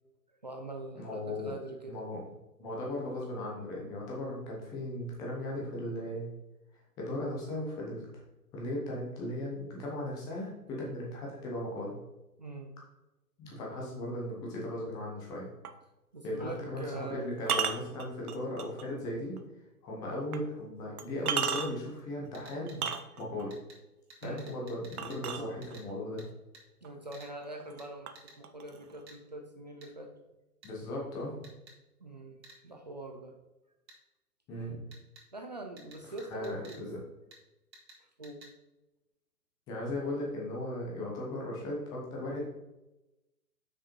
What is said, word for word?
وعمل ما حركات هو القادر ما كده. هو ما هو ده برضه غصب عنه، يعني يعتبر كان في كلام يعني في الورقة نفسها وفي ال- اللي هي بتاعت اللي هي الجامعة نفسها بيقول لك إن الامتحانات هتبقى مقالة. امم. فأنا حاسس برضه إن الجزء ده غصب عنه شوية. بس لأن بيقول حتى لك كمان صحابي اللي كانوا الناس بتعمل في تجارة أو في حاجات زي دي، هم أول هم دي أول مرة يشوفوا فيها امتحان مقالة. فاهم؟ امم. هما دول دول متسوحين في الموضوع ده. متسوحين على الآخر بقى لما شفت المقالة قبل كده في التلات سنين اللي فاتوا. بالظبط اه. امم. ده حوار ده. مم. لا احنا بس يا اسطى آه، برضه. بالظبط. هو يعني زي ما بقول لك إن هو يعتبر رشاد أكتر واحد